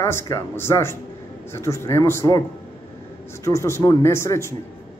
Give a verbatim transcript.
Kaskamo. Zašto? Zato što nemamo slogu. Zato što smo nesrećni.